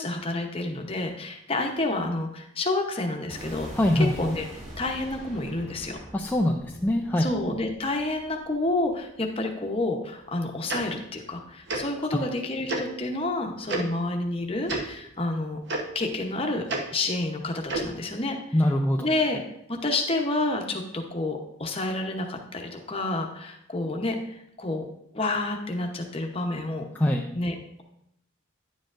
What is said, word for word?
働いているので、で、相手はあの、小学生なんですけど、はいはい。結構ね、大変な子もいるんですよ。あ、そうなんですね。はい。そう、で、大変な子をやっぱりこう、あの、抑えるっていうか、そういうことがはい。できる人っていうのは、その周りにいる、あの、経験のある支援員の方たちなんですよね。なるほど。で、私ではちょっとこう抑えられなかったりとか、こうね、こう、わあってなっちゃってる場面を、はい。ね